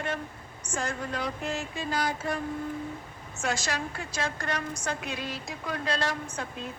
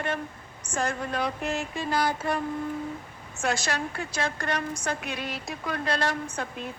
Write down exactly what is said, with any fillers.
सर्वलोकैकनाथं सशंखचक्रं सकिरीटकुण्डलं सपीत